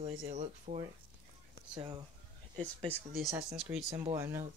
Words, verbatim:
ways they look for it. So it's basically the Assassin's Creed symbol. I know